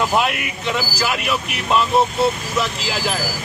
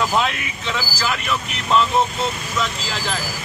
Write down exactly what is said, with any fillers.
सफाई कर्मचारियों की मांगों को पूरा किया जाए।